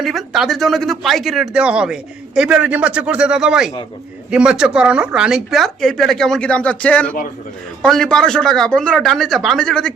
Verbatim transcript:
নেবেন তাদের জন্য কিন্তু পাইকারি রেট দেওয়া হবে। এই পেয়ারে ডিম বাচ্চা করছে দাদা ভাই, ডিম বাচ্চা করানো রানিং পেয়ার। এই পেয়ারটা কেমন কি দাম চাচ্ছেন? অনলি বারোশো টাকা। বন্ধুরা ডানে বামে যেটা